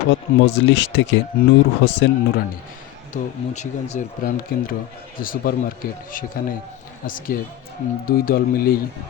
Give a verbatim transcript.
খেলাফত মজলিস থেকে নূর হোসেন নুরানি। তো মুন্সিগঞ্জের প্রাণকেন্দ্র যে সুপার মার্কেট, সেখানে আজকে দুই দল মিলেই